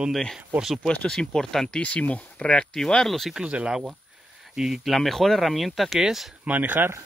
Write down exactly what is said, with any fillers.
donde por supuesto es importantísimo reactivar los ciclos del agua y la mejor herramienta que es manejar